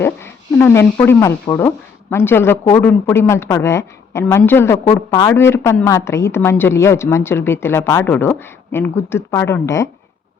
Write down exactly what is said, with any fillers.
ನಾನು ನೆನ್ ಪುಡಿ ಮಲ್ಪೋಡು ಮಂಜೋಲ್ದ ಕೋಡುನ್ ಪುಡಿ ಮಲ್ತ್ಪಡ್ವೆ ಏನು ಮಂಜೋಲ್ದ ಕೋಡು ಪಾಡುವೆರು ಪಂದ್ ಮಾತ್ರ ಇದು ಮಂಜೋಲಿ ಯಾವ್ದು ಮಂಜೋಲ್ ಬೇತೆಲ್ಲ ಪಾಡೋಡು నేను గుద్దుత్ పాడుండే